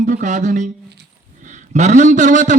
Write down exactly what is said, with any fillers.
కాదని, మరణం తర్వాత